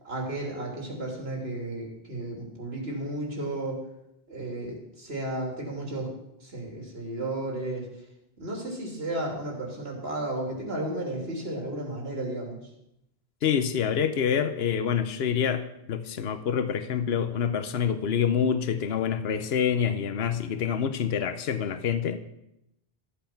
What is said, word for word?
aquel, aquella persona que, que publique mucho, eh, sea, tenga muchos se- seguidores. No sé si sea una persona paga o que tenga algún beneficio de alguna manera, digamos. Sí, sí, habría que ver, eh, bueno, yo diría lo que se me ocurre, por ejemplo, una persona que publique mucho y tenga buenas reseñas y demás, y que tenga mucha interacción con la gente.